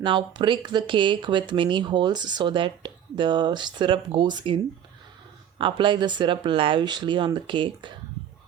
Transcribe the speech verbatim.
Now prick the cake with many holes so that the syrup goes in. Apply the syrup lavishly on the cake.